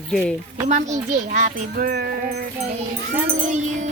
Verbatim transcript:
J. Si Ma'am E J, happy birthday to you.